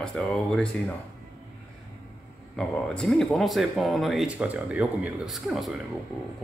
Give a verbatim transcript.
明日は嬉しいな。なんか地味にこの製パンの H カちゃんでよく見るけど好きなんですよね僕。